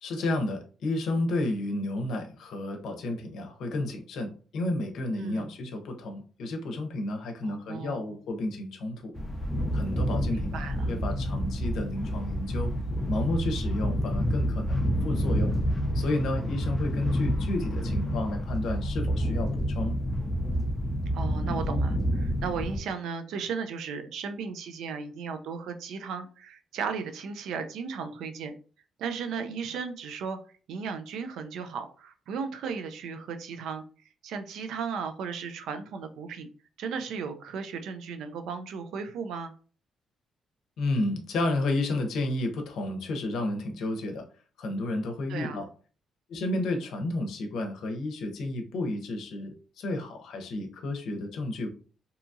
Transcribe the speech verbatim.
是这样的，医生对于牛奶和保健品呀会更谨慎，因为每个人的营养嗯，需求不同，有些补充品呢还可能和药哦，物或病情冲突。很多保健品明白了。缺乏长期的临床研究，盲目去使用反而更可能有副作用。所以呢，医生会根据具体的情况来判断是否需要补充。哦，那我懂了。那我印象呢最深的就是生病期间啊，一定要多喝鸡汤，家里的亲戚啊经常推荐。但是呢，医生只说营养均衡就好，不用特意的去喝鸡汤。像鸡汤啊，或者是传统的补品，真的是有科学证据能够帮助恢复吗？嗯，家人和医生的建议不同，确实让人挺纠结的，很多人都会对啊，遇到。其实面对传统习惯和医学建议不一致时，最好还是以科学的证据